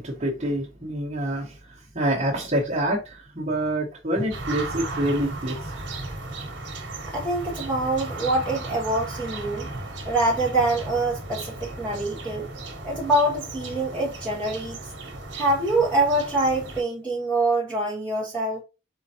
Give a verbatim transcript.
interpreting uh, uh, abstract art, but when it clicks, it really clicks. I think it's about what it evokes in you rather than a specific narrative. It's about the feeling it generates. Have you ever tried painting or drawing yourself?